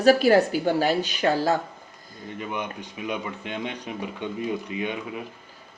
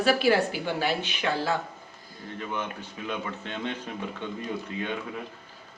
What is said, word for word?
गज़ब की रेसिपी बनना है इंशाल्लाह। जब आप बिस्मिल्लाह पढ़ते हैं ना, इसमें बरकत भी होती है और फिर